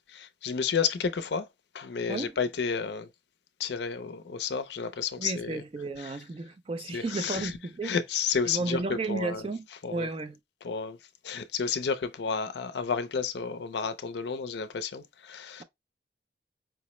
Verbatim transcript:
Je me suis inscrit quelques fois, mais j'ai Ouais. pas été euh, tiré au, au sort. J'ai l'impression que Oui, c'est c'est c'est un truc de fou pour essayer c'est d'avoir discuté. c'est Ça aussi demande dur une que pour, euh, organisation. pour, Ouais, euh, ouais. pour, euh, c'est aussi dur que pour euh, avoir une place au, au marathon de Londres, j'ai l'impression.